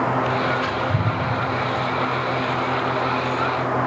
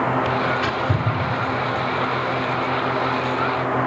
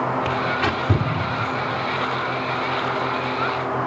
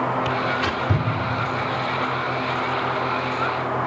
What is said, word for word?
(no speech)